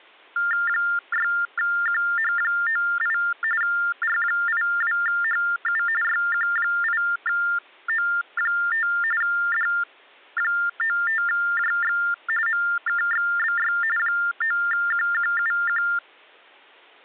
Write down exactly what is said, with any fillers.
(no speech)